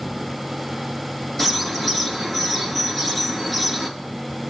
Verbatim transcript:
(no speech)